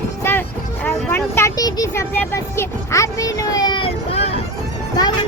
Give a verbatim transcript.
One thirty కి subscribers కి happy new year.